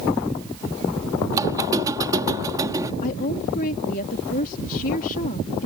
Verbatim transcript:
I owned frankly at the first sheer shock